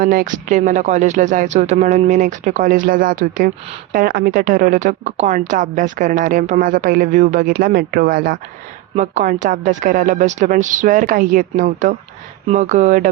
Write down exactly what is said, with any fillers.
Next day मला कॉलेजला जायचं होतं म्हणून मी नेक्स्ट डे कॉलेजला जात होते. कारण आम्ही तर ठरवलं होतं क्वांटचा अभ्यास करणार आहे. पण माझा पहिले व्ह्यू बघितला मेट्रोवाला. मग क्वांटचा अभ्यास करायला बसलो पण स्वेअर काही येत नव्हतं. मग